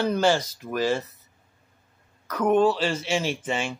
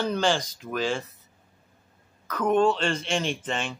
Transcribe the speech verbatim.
unmessed with, cool as anything.